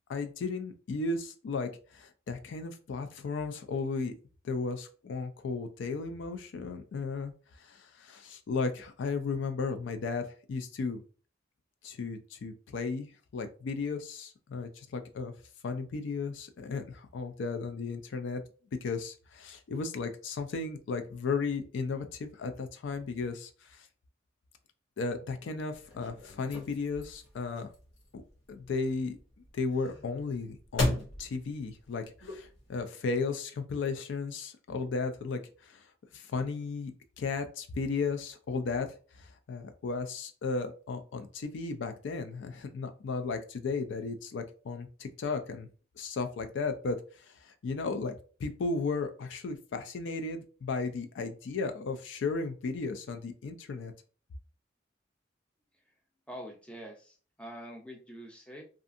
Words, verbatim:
I didn't use like that kind of platforms. Only there was one called Dailymotion. Uh, like I remember my dad used to to to play like videos, uh, just like uh, funny videos and all that on the internet, because it was like something like very innovative at that time, because uh, that kind of uh, funny videos, uh, they they were only on T V, like uh, fails compilations, all that, like funny cat videos, all that uh, was uh, on, on T V back then. not not like today that it's like on TikTok and stuff like that. But you know, like people were actually fascinated by the idea of sharing videos on the internet. Oh yes, and with you say?